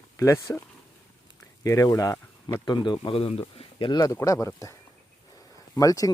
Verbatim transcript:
Plus ಎರೆಹುಳ ಮತ್ತೊಂದು ಮಗದೊಂದು ಎಲ್ಲದು ಕೂಡ ಬರುತ್ತೆ. ಮಲ್ಚಿಂಗ್